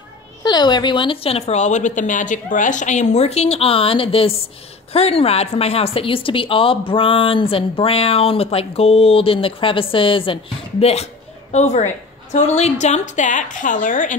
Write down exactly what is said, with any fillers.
Hello everyone, it's Jennifer Allwood with the Magic Brush. I am working on this curtain rod for my house that used to be all bronze and brown with like gold in the crevices and bleh over it. Totally dumped that color and